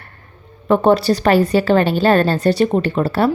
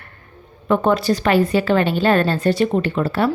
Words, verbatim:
അപ്പോൾ കുറച്ച് സ്പൈസിയൊക്കെ വേണമെങ്കിൽ അതിനനുസരിച്ച് കൂട്ടി കൊടുക്കാം.